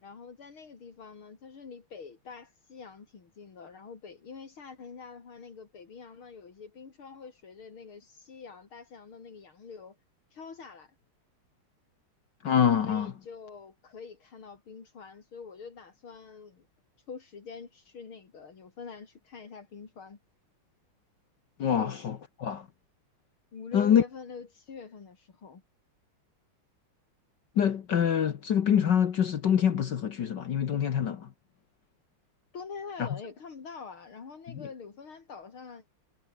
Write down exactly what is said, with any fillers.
然后在那个地方呢，它是离北大西洋挺近的。然后北，因为夏天家的话，那个北冰洋呢有一些冰川会随着那个西洋大西洋的那个洋流飘下来，嗯所以就可以看到冰川。所以我就打算抽时间去那个纽芬兰去看一下冰川。嗯，哇，好酷啊！五六嗯，那月份、六七月份的时候。那呃，这个冰川就是冬天不适合去是吧？因为冬天太冷了。冬天太然后冷也看不到啊。然后那个纽芬兰岛上